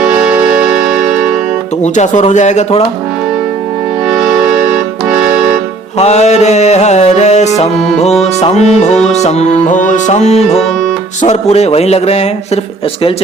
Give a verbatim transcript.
तो ऊंचा स्वर हो जाएगा थोड़ा, हरे हरे शंभो शंभो शंभो शंभो। स्वर पूरे वहीं लग रहे हैं, सिर्फ स्केल